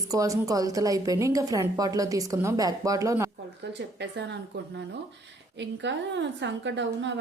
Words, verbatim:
తీసుకోవాల్సిన కొలతలు అయిపోయినాయి. ఇంకా ఫ్రంట్ పార్ట్లో తీసుకుందాం. బ్యాక్ పార్ట్లో నా కొలతలు చెప్పేసాను అనుకుంటున్నాను. ఇంకా సంక డౌన్